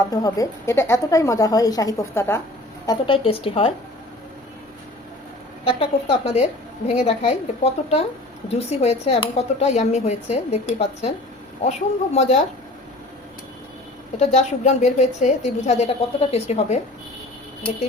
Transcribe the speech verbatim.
বাধ্য হবে। এটা এতটাই মজা হয়, এই শাহী কোফতাটা এতটাই টেস্টি হয়। একটা কোফতা আপনাদের ভেঙে দেখাই যে কতটা জুসি হয়েছে এবং কতটা ইয়াম্মি হয়েছে, দেখতেই পাচ্ছেন অসম্ভব মজার। এটা যা সুঘ্রাণ বের হয়েছে তুই বোঝা যায় এটা কতটা টেস্টি হবে। দেখতে